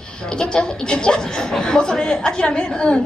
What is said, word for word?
いけちゃういけちゃうもうそれ諦め、うん